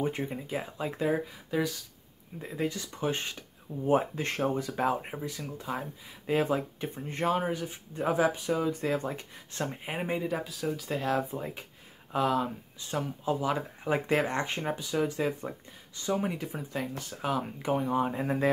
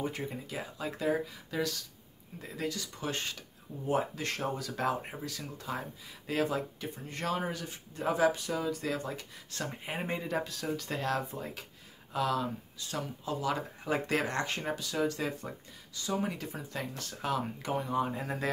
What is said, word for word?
what you're gonna get. Like there, there's, they just pushed what the show was about every single time. They have like different genres of, of episodes. They have like some animated episodes. They have like um, some, a lot of, like they have action episodes. They have like so many different things um, going on. And then they